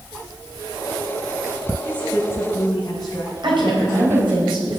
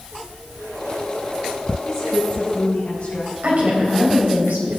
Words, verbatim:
I can't remember this.